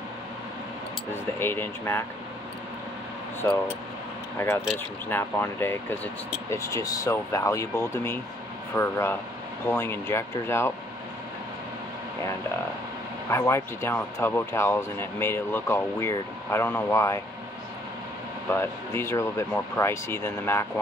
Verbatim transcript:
This is the eight inch Mac. So I got this from Snap-on today because it's it's just so valuable to me for uh, pulling injectors out. And uh, I wiped it down with Tubbo towels and it made it look all weird. I don't know why, but these are a little bit more pricey than the Mac one.